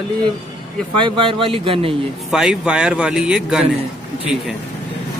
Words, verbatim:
ये five wire वाली gun है, ये फाइव वायर वाली ये गन है, ठीक है।